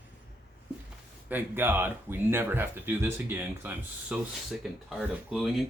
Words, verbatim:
Thank God we never have to do this again, because I'm so sick and tired of gluing and